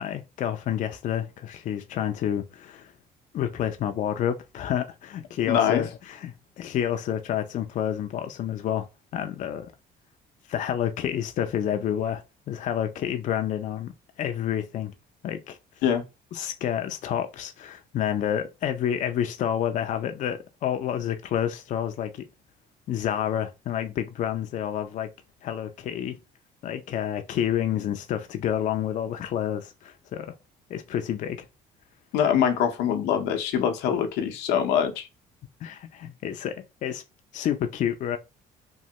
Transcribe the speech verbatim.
my girlfriend yesterday because she's trying to replace my wardrobe, but she also nice. she also tried some clothes and bought some as well. And the the Hello Kitty stuff is everywhere. There's Hello Kitty branding on everything, like yeah, skirts, tops, and then the, every every store where they have it, that all lots of clothes stores like Zara and like big brands, they all have like Hello Kitty, like uh, key rings and stuff to go along with all the clothes. So it's pretty big. No, my girlfriend would love that. She loves Hello Kitty so much. It's it's super cute, right?